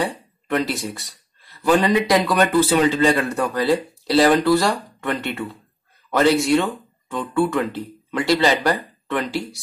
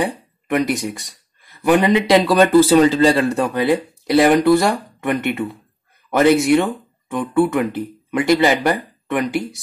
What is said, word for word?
है twenty six. One hundred ten को मैं टू से मल्टीप्लाई कर लेता हूँ पहले, इलेवन टू जा ट्वेंटी टू और एक जीरो तो to twenty multiplied by twenty